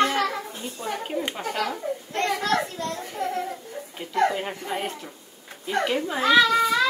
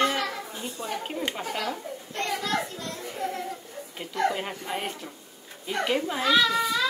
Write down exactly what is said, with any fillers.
Y por aquí me pasaba que tú fueras maestro. ¿Y qué maestro?